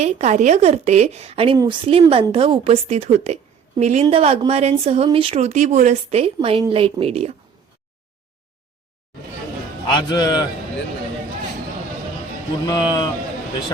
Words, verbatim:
कार्यकर्ते आणि मुस्लिम बांधव उपस्थित होते. मिलिंद वाघमारेंसह मी Shruti Boraste, mind light media. आज पूर्ण